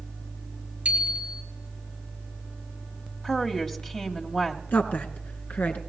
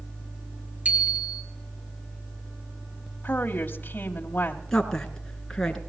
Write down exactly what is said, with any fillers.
Couriers came and went. "Stop that!" cried